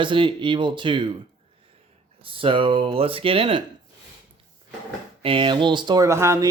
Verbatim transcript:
Resident Evil two. So let's get in it. And a little story behind the